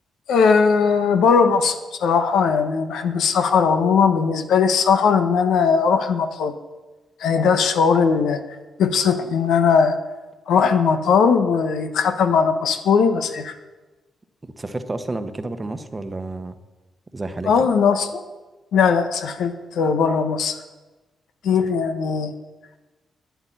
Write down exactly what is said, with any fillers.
أه بره مصر بصراحة، يعني أنا بحب السفر عموما. بالنسبة لي السفر إن أنا أروح المطار، يعني ده الشعور اللي بيبسطني، إن أنا أروح المطار ويتختم على باسبوري وأسافر. انت سافرت اصلا قبل كده بره مصر ولا زي حالتي؟ أه أنا أصلا، لا لا، سافرت بره مصر كتير يعني.